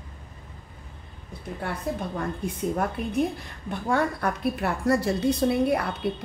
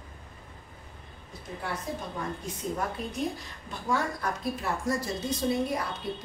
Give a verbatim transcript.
इस प्रकार से भगवान की सेवा कीजिए, भगवान आपकी प्रार्थना जल्दी सुनेंगे, आपके